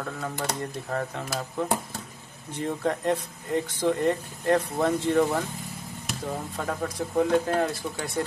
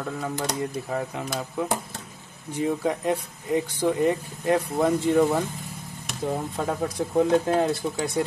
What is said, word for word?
Model number ये दिखाया था मैं आपको, जियो का एफ एक सौ एक एफ वन ज़ीरो वन। तो हम फटाफट से खोल लेते हैं और इसको कैसे